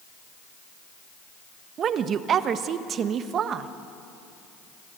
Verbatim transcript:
When did you ever see Timmy fly?